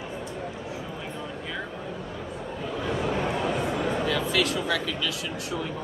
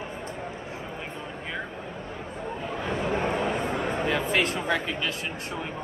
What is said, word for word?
Showing on here. We have facial recognition showing